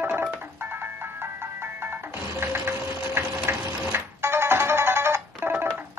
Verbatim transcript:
(no speech)